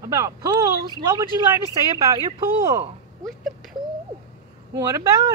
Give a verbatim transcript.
About pools? What would you like to say about your pool? What's the pool? What about